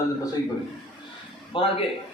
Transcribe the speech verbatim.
Pasoy ko. Porangke